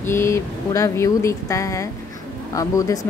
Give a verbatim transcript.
ये पूरा व्यू दिखता है बुद्ध